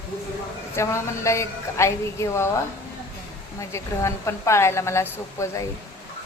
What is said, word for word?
त्याच्यामुळे म्हणलं एक आयव्ही घेवावा, म्हणजे ग्रहण पण पाळायला मला सोपं जाईल.